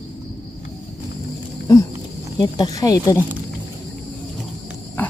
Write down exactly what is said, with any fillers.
เห็ดตะไคร่ตัวนี้